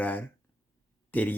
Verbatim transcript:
தெரியும்.